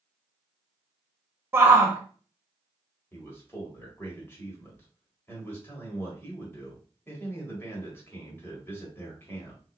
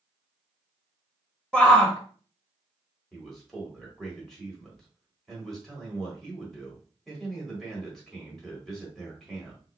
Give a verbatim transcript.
Fuck! He was full of their great achievements, and was telling what he would do if any of the bandits came to visit their camp.